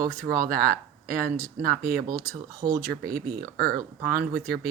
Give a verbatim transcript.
go through all that and not be able to hold your baby or bond with your baby.